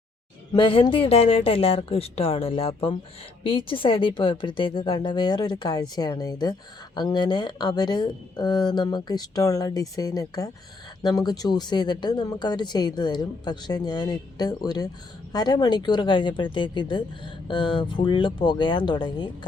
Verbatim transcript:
മെഹന്തി ഇടാനായിട്ട് എല്ലാവർക്കും ഇഷ്ടമാണല്ലോ. അപ്പം ബീച്ച് സൈഡിൽ പോയപ്പോഴത്തേക്ക് കണ്ട വേറൊരു കാഴ്ചയാണ് ഇത്. അങ്ങനെ അവർ നമുക്ക് ഇഷ്ടമുള്ള ഡിസൈനൊക്കെ നമുക്ക് ചൂസ് ചെയ്തിട്ട് നമുക്കവർ ചെയ്തു തരും. പക്ഷേ ഞാനിട്ട് ഒരു അരമണിക്കൂർ കഴിഞ്ഞപ്പോഴത്തേക്ക് ഇത് ഫുള്ള് പുകയാൻ തുടങ്ങി.